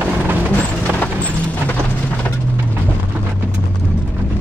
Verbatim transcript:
(no speech)